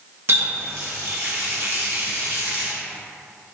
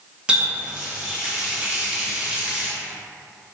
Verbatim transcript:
(no speech)